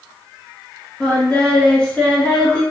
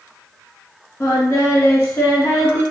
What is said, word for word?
on the lesser had